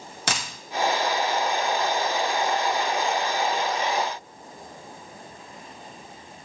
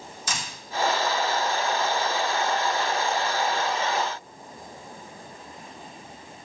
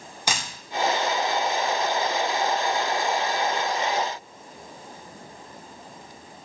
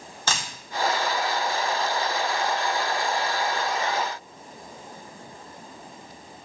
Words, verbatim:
(no speech)